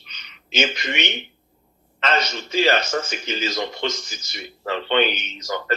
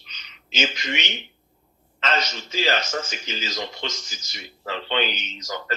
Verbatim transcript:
Et puis, ajouter à ça, c'est qu'ils les ont prostitués. Dans le fond, ils ont fait